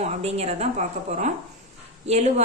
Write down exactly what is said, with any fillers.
அப்படிங்கறத பார்க்க போறோம். எழுவ